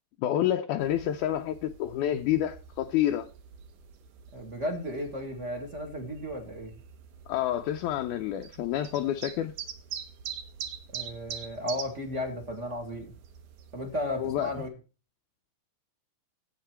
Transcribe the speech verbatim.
بقول لك انا لسه سامع حته اغنيه جديده خطيره. بجد؟ ايه طيب، هي لسه نازله جديد دي ولا ايه؟ اه، تسمع عن الفنان فضل شاكر؟ اه آه، اكيد يعني ده فنان عظيم. طب انت بتسمع له وبقى ايه؟